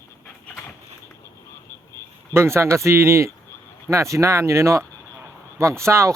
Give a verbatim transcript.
เบิ่งสังกะสีนี่น่าสินานอยู่เนาะหวังเศร้า